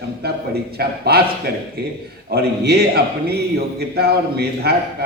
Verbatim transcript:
क्षमता परीक्षा पास करके और ये अपनी योग्यता और मेधा का